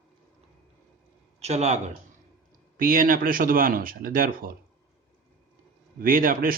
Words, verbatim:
ચલો આગળ પીએન આપણે શોધવાનો છે એટલે ધેરફોર વેધ આપણે